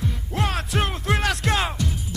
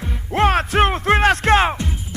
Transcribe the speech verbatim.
One, two, three, let's go.